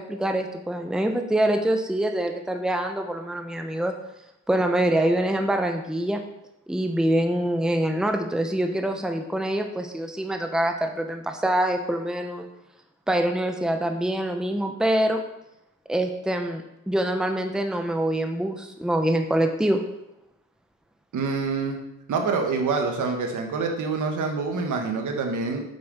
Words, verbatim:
explicar esto, pues a mí me fastidia el hecho de sí, de tener que estar viajando, por lo menos mis amigos, pues la mayoría viven en Barranquilla y viven en el norte, entonces si yo quiero salir con ellos, pues sí o sí me toca gastar plata en pasajes, por lo menos, para ir a la universidad también, lo mismo, pero este, yo normalmente no me voy en bus, me voy en colectivo. Mm, no, pero igual, o sea, aunque sea en colectivo y no sea en bus, me imagino que también